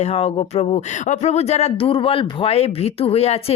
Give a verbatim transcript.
হও গো প্রভু। ও প্রভু, যারা দুর্বল ভয়ে ভীতু হয়ে আছে